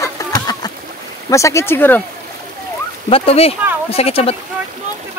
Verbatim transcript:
Masakit siguro. Ba't to, be? Masakit sa ba't?